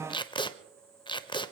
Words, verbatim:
(no speech)